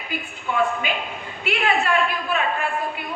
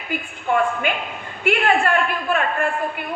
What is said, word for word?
fixed cost में तीन हजार के ऊपर अठारह सौ के